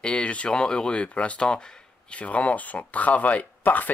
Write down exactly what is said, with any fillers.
et je suis vraiment heureux. Pour l'instant, il fait vraiment son travail parfait.